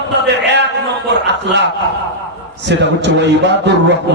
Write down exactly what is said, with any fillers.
আপনাদের এক নম্বর আখলাক, সেটা হচ্ছে ওয়া ইবাদুর রহমান।